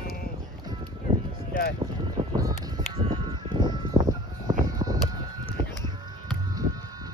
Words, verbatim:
Okay.